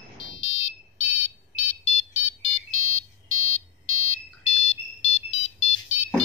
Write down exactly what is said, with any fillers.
(no speech)